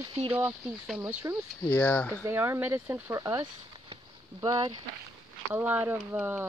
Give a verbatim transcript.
feed off these uh, mushrooms. Yeah. Because they are medicine for us, but a lot of uh,